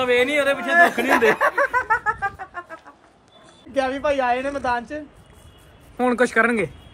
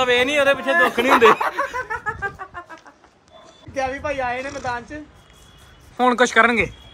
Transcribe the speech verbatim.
ਵੇ ਨਹੀਂ ਉਹਦੇ ਪਿੱਛੇ ਦੁੱਖ ਨਹੀਂ ਹੁੰਦੇ ਕਿਆ ਵੀ ਭਾਈ ਆਏ ਨੇ ਮੈਦਾਨ 'ਚ ਹੁਣ ਕੁਛ ਕਰਨਗੇ